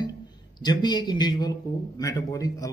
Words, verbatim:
जब भी एक इंडिविजुअल को मेटाबॉलिक